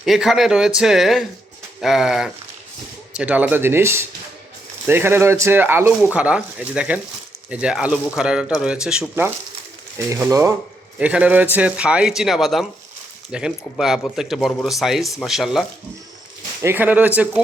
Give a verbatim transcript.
এখানে রয়েছে এটা আলাদা জিনিস। তো এখানে রয়েছে আলু বুখারা, এই যে দেখেন এই যে আলু বুখারাটা রয়েছে শুকনা, এই হলো। এখানে রয়েছে থাই চীনা বাদাম, দেখেন প্রত্যেকটা বড় বড় সাইজ মাশাআল্লাহ। এখানে রয়েছে